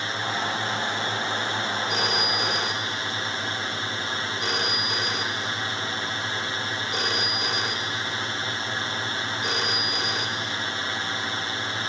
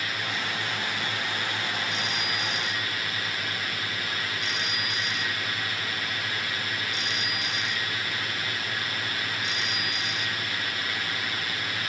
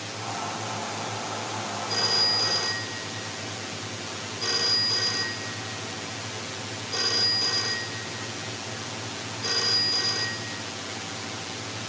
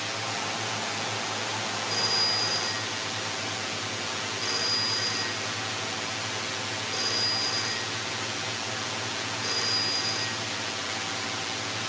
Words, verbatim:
(no speech)